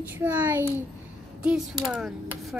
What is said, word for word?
Try this one first.